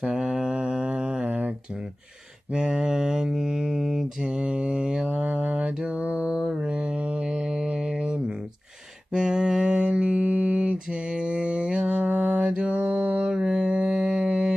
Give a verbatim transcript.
factum venite adoremus, venite adoremus.